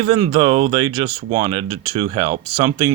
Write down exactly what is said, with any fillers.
even though they just wanted to help, something